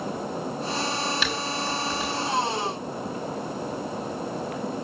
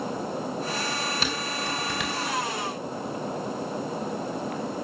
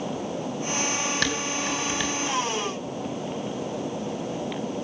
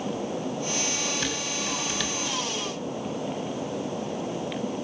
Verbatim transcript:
(no speech)